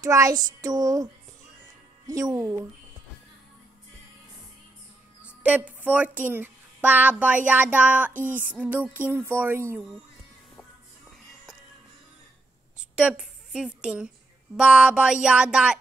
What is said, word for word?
tries to you. Step fourteen. Baba Yaga is looking for you. Step fifteen. Baba Yaga